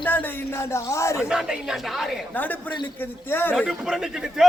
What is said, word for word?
இன்னாண்ட இன்னாண்ட ஆறு இன்னாண்ட இன்னாண்ட ஆறு நடுப்புற நிக்குது தேர் நடுப்புற நிக்குது தேர்